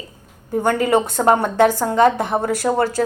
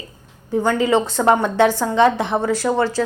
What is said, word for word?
भिवंडी लोकसभा मतदारसंघात दहा वर्ष वर्चस्व